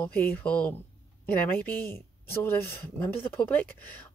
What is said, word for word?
people, you know, maybe sort of members of the public